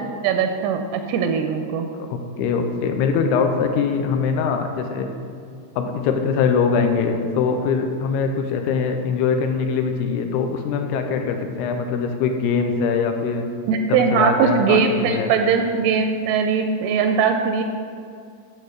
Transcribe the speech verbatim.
ज़्यादा अच्छा अच्छी लगेगी उनको। Okay, okay. मेरे को एक डाउट था कि हमें ना जैसे अब जब इतने सारे लोग आएँगे तो फिर हमें कुछ ऐसे एन्जॉय करने के लिए भी चाहिए, तो उसमें हम क्या-क्या ऐड कर सकते हैं? मतलब जैसे कोई गेम्स है या फिर जैसे एकदम हाँ, चला के कुछ हमें बात गेम्स है, करनी है? पजल्स गेम्स है, रीड्स है, अंताक्षरी।